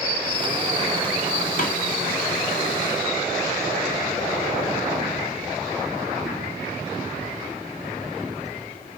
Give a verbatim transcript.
(no speech)